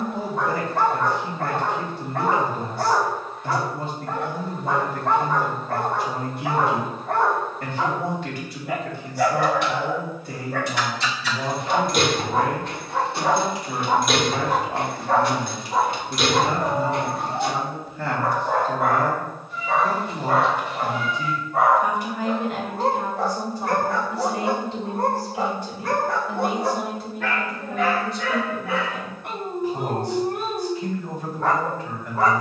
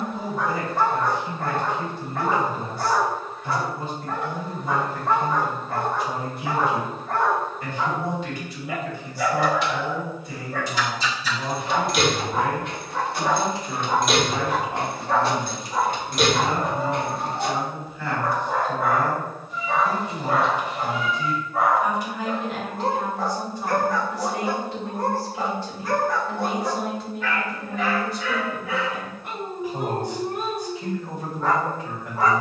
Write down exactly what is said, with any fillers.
All bikes had single safety looking glass, and it was the only one in the kingdom that Johnny didn't get, and he wanted to look at himself all day long while he was ready to go through the rest of the village without knowing if Jungle had survived, got lost, or did. After I'd been under the cabin some time, a slave of the winds came to me, and made sign to me that the boy who had spoken with him. Close, skimming over the water and